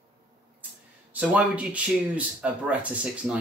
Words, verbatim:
So why would you choose a Beretta six ninety?